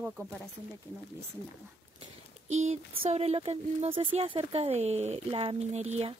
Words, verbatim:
a comparación de que no hubiese nada. Y sobre lo que nos decía acerca de la minería,